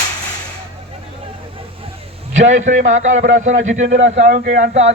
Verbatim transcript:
जय श्री महाकाल प्रसन्न जितेंद्र साळुंके यांचा